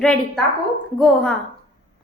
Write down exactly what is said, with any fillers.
Ready टाकू गो. हा